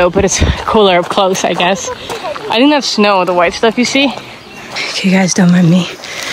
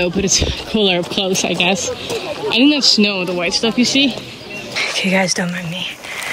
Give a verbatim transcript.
But it's cooler up close, I guess. I think that's snow, the white stuff you see. Okay guys, don't mind me.